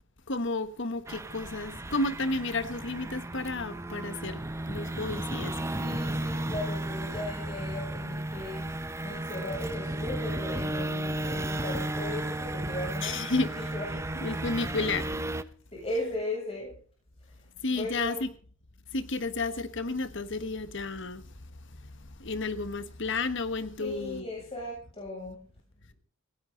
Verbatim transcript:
Como, como qué cosas, como también mirar sus límites para, para hacer los hobbies y eso. El funicular. Sí, ese, ese. Sí, Porque... ya si, si quieres ya hacer caminata sería ya en algo más plano o en tu... Sí, exacto.